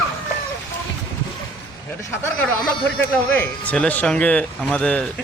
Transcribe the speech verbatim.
ছেলের সঙ্গে আমাদের